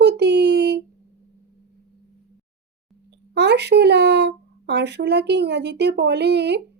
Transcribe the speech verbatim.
পুতি। আরশোলা, আরশোলাকে ইংরাজিতে বলে